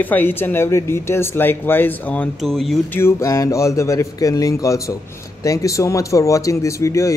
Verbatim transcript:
verify each and every details, likewise on to YouTube and all the verification link also. Thank you so much for watching this video.